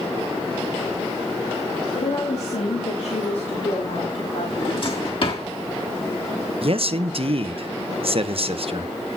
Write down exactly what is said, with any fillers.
Yes, indeed, said his sister.